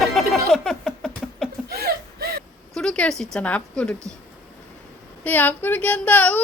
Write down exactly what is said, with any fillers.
구르기 할 수 있잖아. 앞구르기. 네, 앞구르기 한다. 우!